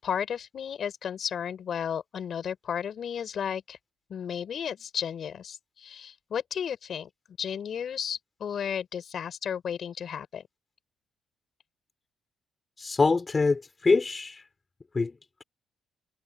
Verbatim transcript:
part of me is concerned while another part of me is like, maybe it's genius. What do you think? Genius or disaster waiting to happen? Salted fish with